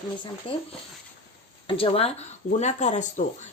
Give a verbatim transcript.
मी सांगते, जेव्हा गुणाकार असतो